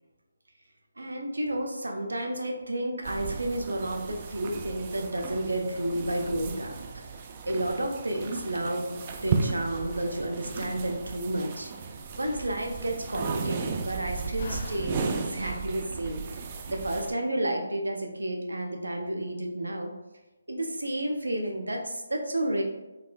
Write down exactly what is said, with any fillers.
And you know, sometimes I think ice cream is one of the few things that doesn't get ruined by growing up. A lot of things like their charm, cultural stand and too much. Once life gets complicated, but ice cream stays exactly the same. The first time you liked it as a kid and the time you eat it now, it's the same feeling. That's that's so rare.